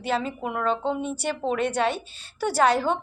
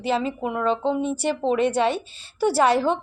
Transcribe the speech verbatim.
যদি আমি কোনো রকম নিচে পড়ে যাই। তো যাই হোক,